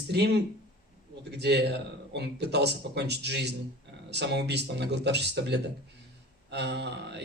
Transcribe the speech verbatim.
Стрим, вот где он пытался покончить жизнь самоубийством, наглотавшись таблеток.